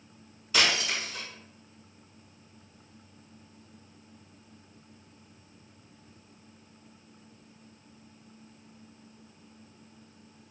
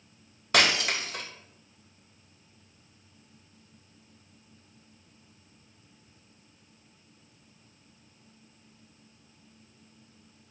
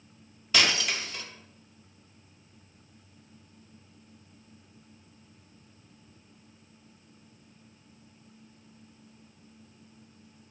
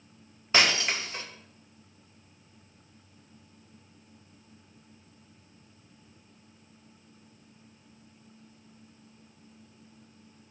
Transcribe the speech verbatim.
(no speech)